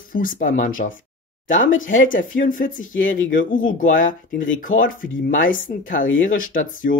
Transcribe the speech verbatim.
Fußballmannschaft. Damit hält der vierundvierzigjährige Uruguayer den Rekord für die meisten Karrierestationen